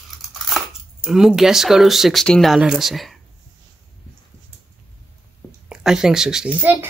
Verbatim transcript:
હું ગેસ કરું sixteen dollar હશે. I think sixteen. Six.